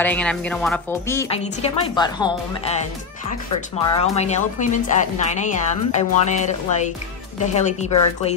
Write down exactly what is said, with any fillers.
and I'm gonna want a full beat. I need to get my butt home and pack for tomorrow. My nail appointment's at nine A M I wanted like the Hailey Bieber glaze